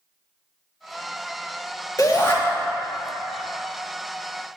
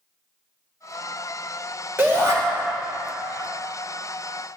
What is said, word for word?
(no speech)